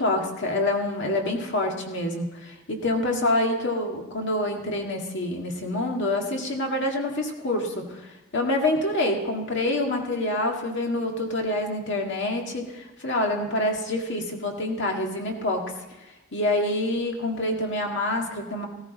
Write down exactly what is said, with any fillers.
tóxica, ela é, um, ela é bem forte mesmo. E tem um pessoal aí que eu, quando eu entrei nesse, nesse mundo, eu assisti, na verdade eu não fiz curso. Eu me aventurei, comprei o material, fui vendo tutoriais na internet, falei, olha, não parece difícil, vou tentar, resina epóxi. E aí comprei também a máscara, que tem uma